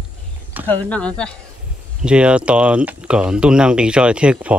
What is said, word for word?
khởi nặng ra. Giờ tao còn tu năng cái trò thiết phò